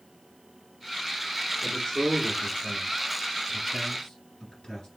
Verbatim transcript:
A betrothal of the past, a chance, a catastrophe.